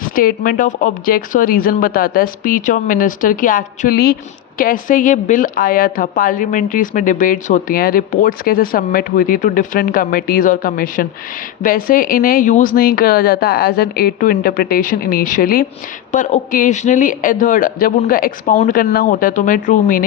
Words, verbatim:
Statement of objects और reason बताता है, स्पीच ऑफ मिनिस्टर कि एक्चुअली कैसे ये बिल आया था, पार्लियामेंट्री इसमें डिबेट्स होती हैं, रिपोर्ट्स कैसे सबमिट हुई थी टू डिफरेंट कमिटीज़ और कमीशन। वैसे इन्हें यूज़ नहीं करा जाता as an add to interpretation initially, पर ओकेजनली एडहर्ड जब उनका एक्सपाउंड करना होता है तो मैं ट्रू मीनिंग